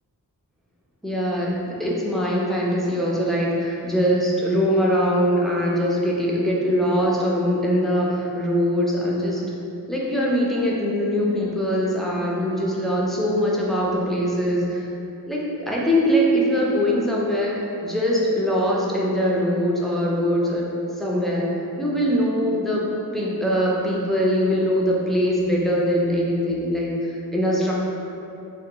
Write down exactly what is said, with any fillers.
Yeah, it's my fantasy also, like just roam around and just get get lost on in the roads, and just like you are meeting at n- new peoples and you just learn so much about the places. Like I think like if you are going somewhere just lost in the roads or woods or somewhere, you will know the pe- uh, people, you will know the place better than anything like in a